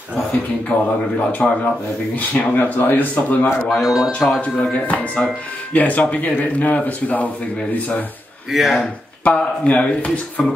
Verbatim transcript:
I thinking, God, I'm going to be like driving up there thinking, yeah, I'm going to have to like, either stop on the motorway or like charge it when I get there. So, yeah, so I've been getting a bit nervous with the whole thing really. So, yeah. Um, but, you know, if it's from a